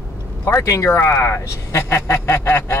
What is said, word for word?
Parking garage.